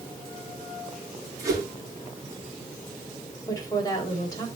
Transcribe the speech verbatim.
But for that little tuck